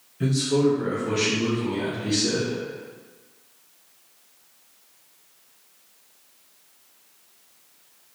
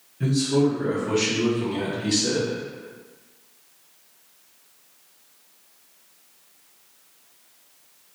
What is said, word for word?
"Whose photograph was she looking at?" he said.